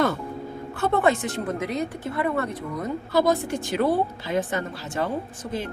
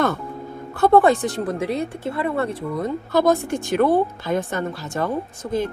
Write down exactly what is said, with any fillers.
커버가 있으신 분들이 특히 활용하기 좋은 커버 스티치로 바이어스 하는 과정 소개해